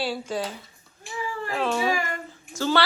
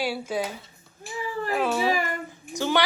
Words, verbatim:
Inte. Ja. Så